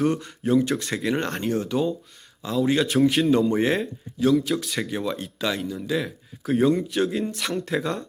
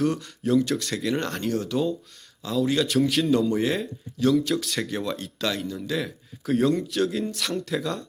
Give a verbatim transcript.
그 영적 세계는 아니어도 아 우리가 정신 너머에 영적 세계와 있다 있는데 그 영적인 상태가